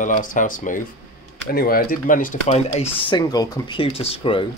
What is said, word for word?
the last house move. Anyway, I did manage to find a single computer screw